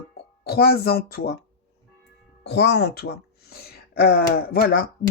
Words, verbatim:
crois en toi. Crois en toi. Euh, voilà.